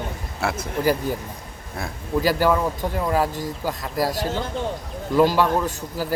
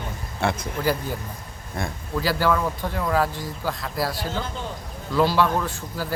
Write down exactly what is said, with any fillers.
আচ্ছা, ওটা দিয়ে না। হ্যাঁ, ওটা দেওয়ার অর্থ যে ওরা যেহেতু হাটে আসছিল লম্বা করে শুকনো